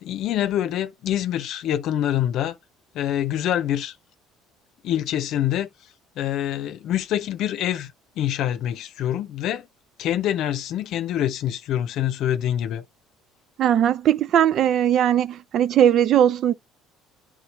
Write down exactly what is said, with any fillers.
Yine böyle İzmir yakınlarında e, güzel bir ilçesinde e, müstakil bir ev inşa etmek istiyorum ve kendi enerjisini kendi üretsin istiyorum senin söylediğin gibi. Hı hı. Peki sen, eee, yani, hani, çevreci olsun